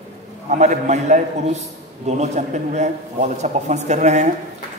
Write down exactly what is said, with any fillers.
हमारे महिलाएं पुरुष दोनों चैंपियन हुए हैं, बहुत अच्छा परफॉर्मेंस कर रहे हैं।